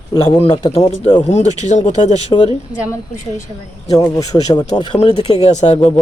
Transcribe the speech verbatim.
লাবণ্য আক্তার, তোমার হোম ডিস্ট্রিকশন কোথায়? দেশের বাড়ি জামালপুর সরিষাবাড়ি। জামালপুর সরিষাবাড়ি। তোমার ফ্যামিলিতে কে কে আছে একবার